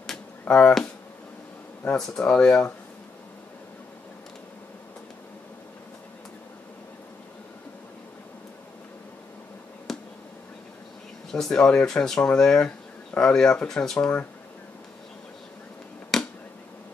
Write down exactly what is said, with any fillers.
R F. Now it's set to audio. So that's the audio transformer there, our audio output transformer.